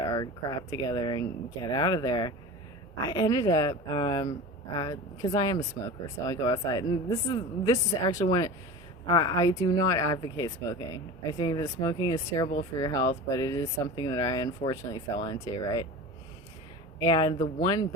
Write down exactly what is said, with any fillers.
our crap together and get out of there, I ended up, um, because uh, I am a smoker, so I go outside. And this is, this is actually when it, uh, I do not advocate smoking. I think that smoking is terrible for your health, but it is something that I unfortunately fell into, right? And the one